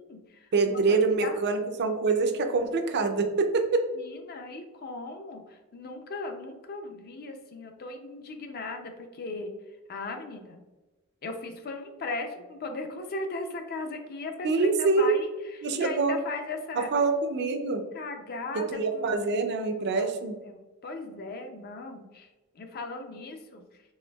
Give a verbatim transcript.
Pedreiro, mecânico são coisas que é complicada. Menina, e como? Nunca, nunca vi assim. Eu tô indignada porque, ah, menina, eu fiz foi um empréstimo para poder consertar essa casa aqui. E a pessoa Sim, ainda vai sim. Tu e ainda chegou faz a essa falar comigo que tu cagada ia com. fazer, né, o empréstimo. Pois é, não. E falando nisso.